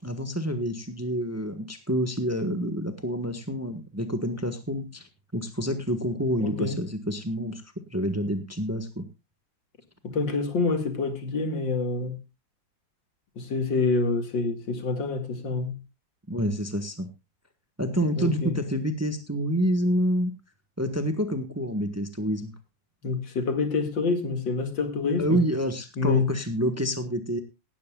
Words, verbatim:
Avant ça, j'avais étudié euh, un petit peu aussi la, le- la programmation euh, avec Open Classroom. Donc c'est pour ça que le concours, il est Ok. passé assez facilement, parce que j'avais déjà des petites bases, quoi. Open Classroom, ouais, c'est pour étudier, mais euh, c'est c'est, euh, c'est- c'est sur Internet, c'est ça, hein. Ouais, c'est ça, c'est ça. Attends, toi, du coup, t'as Ok. fait B T S Tourisme. Euh, t'avais quoi comme cours en B T S Tourisme? Donc c'est pas B T S Tourisme, c'est Master Ah Tourisme. oui, ah, je sais pas pourquoi Mais je suis bloqué sur B T.